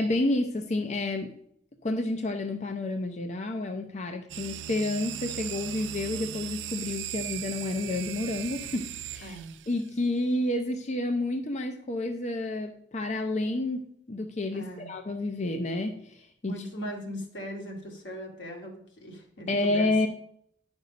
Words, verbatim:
É bem isso, assim, é, quando a gente olha no panorama geral, é um cara que tem esperança, chegou, viveu e depois descobriu que a vida não era um grande morango. É. E que existia muito mais coisa para além do que ele é. esperava viver, né? E, Muitos tipo, mais mistérios entre o céu e a terra do que ele é... pudesse